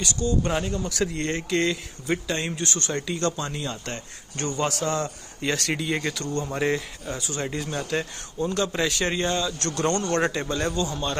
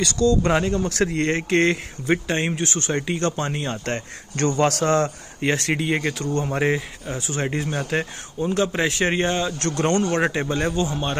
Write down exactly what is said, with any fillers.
इसको बनाने का मकसद ये है कि विद टाइम जो सोसाइटी का पानी आता है, जो वासा या सीडीए के थ्रू हमारे सोसाइटीज़ में आता है, उनका प्रेशर या जो ग्राउंड वाटर टेबल है वो हमारा